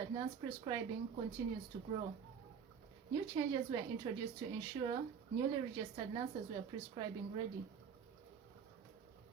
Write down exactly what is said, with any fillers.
nurse prescribing continues to grow. New changes were introduced to ensure newly registered nurses were prescribing ready.